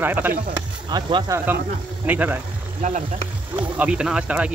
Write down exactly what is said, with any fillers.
रहा है, पता नहीं आज थोड़ा सा कम नहीं धर रहा है, अभी इतना आज तगड़ा